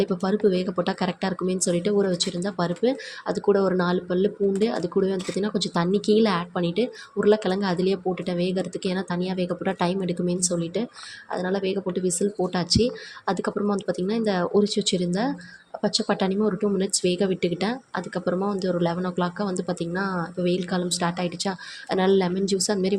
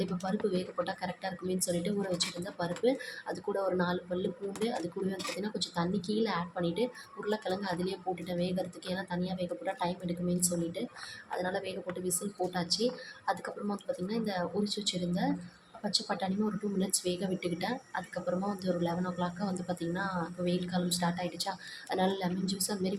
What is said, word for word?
இப்போ பருப்பு வேக போட்டால் கரெக்டாக இருக்குமேன்னு சொல்லிட்டு ஊற வச்சுருந்தா பருப்பு, அது கூட ஒரு நாலு பல் பூண்டு, அது கூடவே வந்து பார்த்திங்கன்னா கொஞ்சம் தண்ணி கீழே ஆட் பண்ணிவிட்டு உருளைக்கிழங்கு அதிலேயே போட்டுட்டேன் வேகிறதுக்கு. ஏன்னா தனியாக வேக போட்டால் டைம் எடுக்குமேன்னு சொல்லிட்டு அதனால் வேக போட்டு விசில் போட்டாச்சு. அதுக்கப்புறமா வந்து பார்த்திங்கன்னா இந்த உரிச்சு வச்சுருந்த பச்சை பட்டாணியுமே ஒரு டூ மினிட்ஸ் வேக விட்டுக்கிட்டேன். அதுக்கப்புறமா வந்து ஒரு லெவன் ஓ கிளாக்காக வந்து பார்த்திங்கன்னா இப்போ வெயில் காலம் ஸ்டார்ட் ஆகிடுச்சா, அதனால் லெமன் ஜூஸ் அந்தமாரி